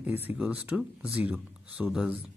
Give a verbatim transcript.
is equals to zero. So the